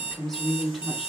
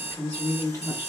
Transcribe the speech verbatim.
I was reading too much